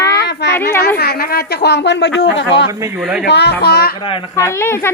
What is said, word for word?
ฝากนะคะฝากนะคะเจ้าของเพิ่นบ่อยู่ก็ขอขอขอก็ได้นะครับ